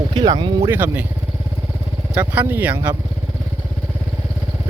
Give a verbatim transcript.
ที่หลังมูด้วยครับนี่จักพันอีหยังครับ